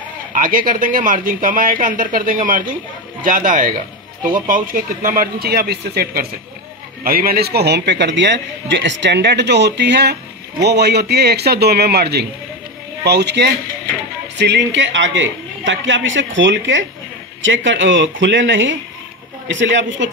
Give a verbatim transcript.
आगे कर देंगे मार्जिन कम आएगा, अंदर कर देंगे मार्जिन ज़्यादा आएगा। तो वो पाउच का कितना मार्जिन चाहिए आप इससे सेट कर सकते हैं। अभी मैंने इसको होम पे कर दिया है। जो स्टैंडर्ड जो होती है वो वही होती है एक सौ दो में मार्जिन पाउच के सीलिंग के आगे, ताकि आप इसे खोल के चेक कर, खुले नहीं, इसलिए आप उसको